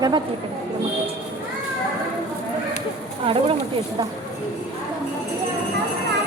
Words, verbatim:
Dapat ikan, ada berapa murid sudah?